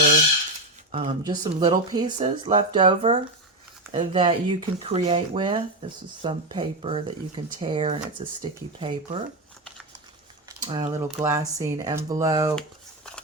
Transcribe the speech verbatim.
um, just some little pieces left over that you can create with. This is some paper that you can tear, and it's a sticky paper. A little glassine envelope.